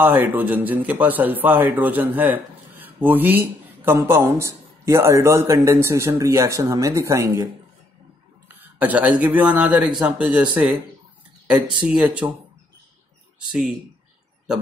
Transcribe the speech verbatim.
Hydrogen, जिनके पास alpha hydrogen है वो ही कंपाउंड्स या aldol कंडेंसेशन रिएक्शन हमें दिखाएंगे। अच्छा, I will give you another example, जैसे एच सी एच ओ सी